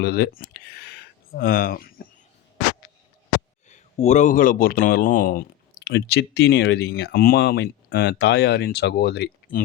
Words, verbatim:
உள்ளது. உறவுகளை பொறுத்தவரையிலும் சித்தின்னு எழுதிங்க. அம்மாவின் தாயாரின் சகோதரி